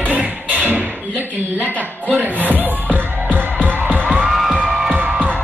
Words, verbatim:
Looking like a quarter.